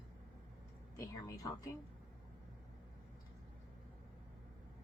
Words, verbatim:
They hear me talking.